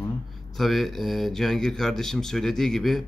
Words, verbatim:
Tabii e, Cihangir kardeşim söylediği gibi